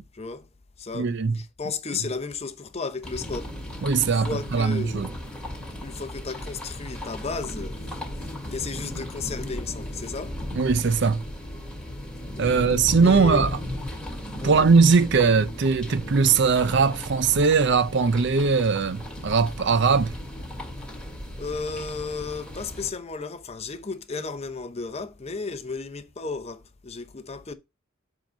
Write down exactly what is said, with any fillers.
Tu vois? Ça, Oui, je pense que c'est la même chose pour toi avec le sport. oui, c'est Une à peu fois près la même que, chose. une fois que tu as construit ta base, tu essaies juste de conserver, il me semble. C'est ça? Oui, c'est ça. Euh, sinon, Et euh, pour la musique, euh, t'es, t'es plus euh, rap français, rap anglais, euh, rap arabe. Euh, pas spécialement le rap, enfin j'écoute énormément de rap, mais je me limite pas au rap. J'écoute un peu